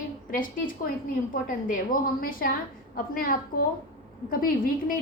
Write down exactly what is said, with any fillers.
Prestige को इतनी importance दे, वो हमेशा अपने आप को कभी वीक नहीं